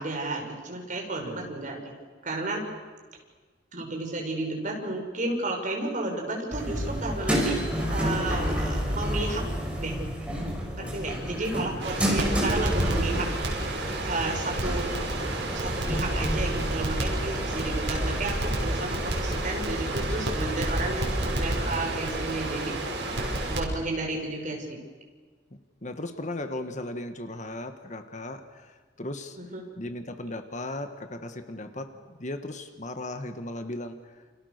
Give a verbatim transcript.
Enggak gitu, cuman kayaknya kalau debat enggak deh. Karena kenapa bisa jadi debat, mungkin kalau kayaknya kalau debat itu justru karena lebih, eee, memihak deh, ngerti nggak? Jadi malah posisinya sekarang lagi memihak, eee, satu satu pihak aja gitu loh, makanya mungkin bisa jadi debat. Tapi aku berusaha untuk konsisten diri aku tuh sebagai orang yang netral kayak gini, jadi buat menghindari itu juga sih. Nah, terus pernah nggak kalau misalnya ada yang curhat ke Kakak, terus Mhm. dia minta pendapat, Kakak kasih pendapat, dia terus marah gitu, malah bilang